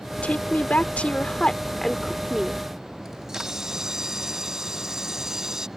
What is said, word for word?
Take me back to your hut and cook me.